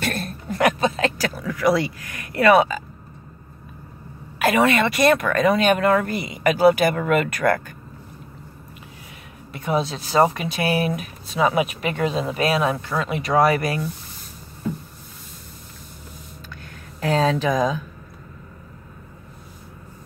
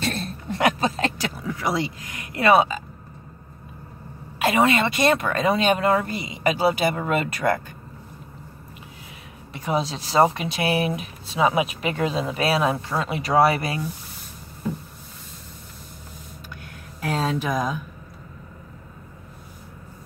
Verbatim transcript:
But I don't really, you know, I don't have a camper. I don't have an R V. I'd love to have a road truck. Because it's self-contained. It's not much bigger than the van I'm currently driving. And, uh...